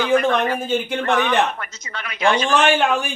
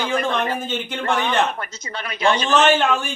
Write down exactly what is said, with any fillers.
കൊണ്ട് വാങ്ങിയെന്ന് ഒരിക്കലും പറയില്ല. വല്ലാഹിൽ അസീം